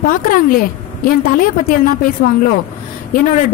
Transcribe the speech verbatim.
பாக்குறாங்களே என் தலைய பத்தி எதனா பேசுவாங்களோ, என்னோட